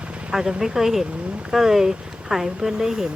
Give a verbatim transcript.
อาจจะไม่เคยเห็นก็เลยถ่ายให้เพื่อนได้เห็น